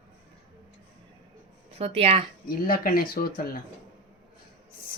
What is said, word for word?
ಸೋತಿಯಾ? ಇಲ್ಲ ಕಣೆ, ಸೋತಲ್ಲ.